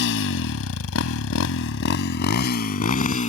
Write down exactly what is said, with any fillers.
(no speech)